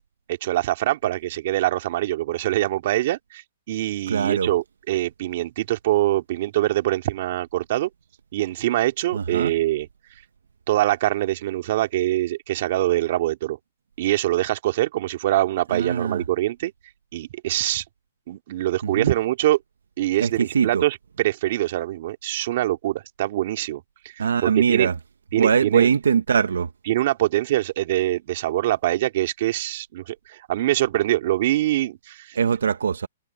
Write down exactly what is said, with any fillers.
Echo el azafrán para que se quede el arroz amarillo, que por eso le llamo paella. Y Claro. echo eh, pimientitos por, pimiento verde por encima cortado. Y encima echo Ajá. eh, toda la carne desmenuzada que, he- que he sacado del rabo de toro. Y eso lo dejas cocer como si fuera una paella normal y Ah, corriente. Y es, lo descubrí hace ujú. no mucho y es de mis Exquisito. platos preferidos ahora mismo, ¿eh? Es una locura, está buenísimo. Ah, Porque tiene, mira, tiene, voy a, voy a tiene, intentarlo. tiene una potencia de, de sabor la paella que es que es, no sé, a mí me sorprendió. Lo vi, Es otra cosa.